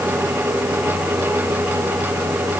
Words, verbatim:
(no speech)